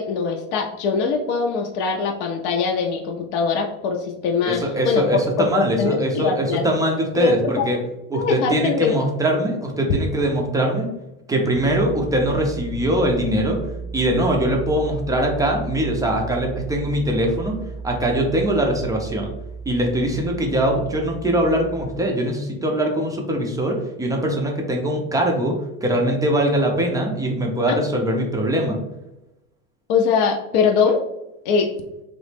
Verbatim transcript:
no está. Yo no le puedo mostrar la pantalla de mi computadora por sistema, Eso, bueno, eso, eso por, está por mal, eso, eso, eso está mal de ustedes, porque usted tiene que mostrarme, usted tiene que demostrarme que primero usted no recibió el dinero y de no, yo le puedo mostrar acá, mire, o sea, acá le, tengo mi teléfono, acá yo tengo la reservación y le estoy diciendo que ya yo no quiero hablar con usted, yo necesito hablar con un supervisor y una persona que tenga un cargo que realmente valga la pena y me pueda resolver mi problema. O sea, perdón, eh,